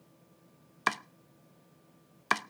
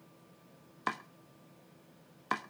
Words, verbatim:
(no speech)